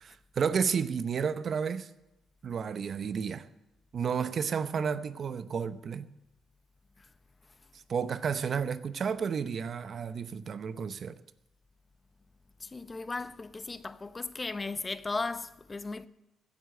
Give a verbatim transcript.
Creo que si viniera otra vez, lo haría, diría. No es que sea un fanático de Coldplay. Pocas canciones habré escuchado, pero iría a disfrutarme el concierto. Sí, yo igual, porque sí, tampoco es que me sé todas, es muy